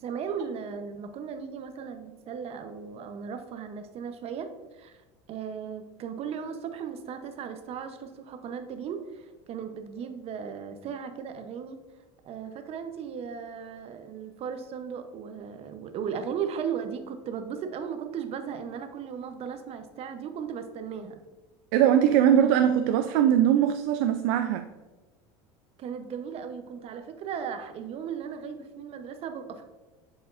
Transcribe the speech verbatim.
زمان آه، لما كنا نيجي مثلا نتسلى او او نرفه عن نفسنا شويه. آه، كان كل يوم الصبح من الساعه تسعة للساعه عشرة الصبح قناه دريم كانت بتجيب آه، ساعه كده اغاني. آه، فاكره انتي آه، الفار الصندوق و- والاغاني الحلوه دي، كنت بتبسط قوي، ما كنتش بزهق ان انا كل يوم افضل اسمع الساعه دي وكنت بستناها. ايه ده؟ وانتي كمان برضو انا كنت بصحى من النوم مخصوص عشان اسمعها. كانت جميله قوي. كنت على فكره اليوم اللي انا غايبه فيه من المدرسه ببقى